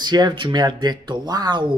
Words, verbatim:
Sergio mi ha detto wow,